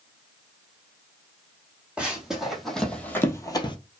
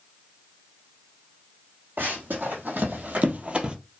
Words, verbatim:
(no speech)